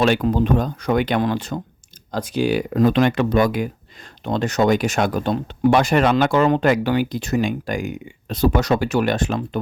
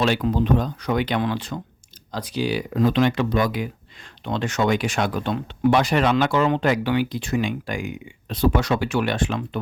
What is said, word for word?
ওয়ালাইকুম বন্ধুরা, সবাই কেমন আছো? আজকে নতুন একটা ব্লগে তোমাদের সবাইকে স্বাগতম। বাসায় রান্না করার মতো একদমই কিছুই নেই, তাই সুপার শপে চলে আসলাম। তো